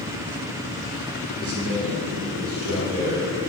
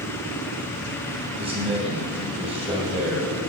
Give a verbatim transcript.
This is Jean-Pierre.